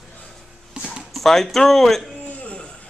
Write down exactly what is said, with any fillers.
Fight through it.